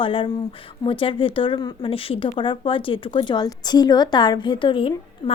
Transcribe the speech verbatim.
কলার মোচার ভেতর মানে সিদ্ধ করার পর যেটুকু জল ছিল তার ভেতরই